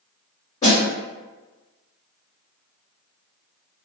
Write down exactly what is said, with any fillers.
(no speech)